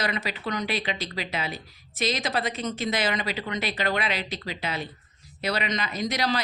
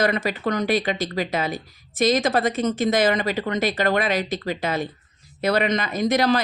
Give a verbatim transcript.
ఎవరైనా పెట్టుకుని ఉంటే ఇక్కడ టిక్ పెట్టాలి. చేయూత పథకం కింద ఎవరైనా పెట్టుకుని ఉంటే ఇక్కడ కూడా రైట్ టిక్ పెట్టాలి. ఎవరన్నా ఇందిరమ్మ